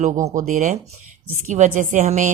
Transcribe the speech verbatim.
लोगों को दे रहे हैं, जिसकी वजह से हमें